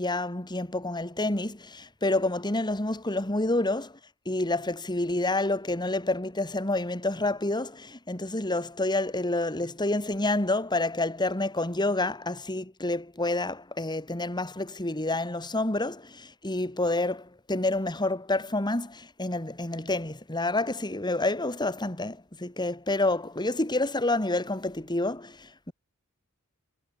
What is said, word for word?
ya un tiempo con el tenis, pero como tiene los músculos muy duros y la flexibilidad lo que no le permite hacer movimientos rápidos, entonces lo estoy, al- eh, lo- le estoy enseñando para que alterne con yoga, así que le pueda eh, tener más flexibilidad en los hombros y poder tener un mejor performance en el, en el tenis. La verdad que sí, me- a mí me gusta bastante, ¿eh? Así que espero, yo sí quiero hacerlo a nivel competitivo.